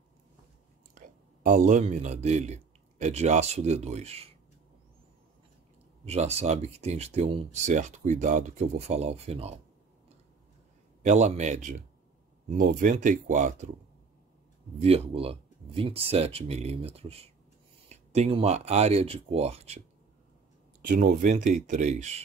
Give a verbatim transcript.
A lâmina dele é de aço D dois. Já sabe que tem de ter um certo cuidado que eu vou falar ao final. Ela mede noventa e quatro vírgula vinte e sete milímetros, tem uma área de corte de noventa e três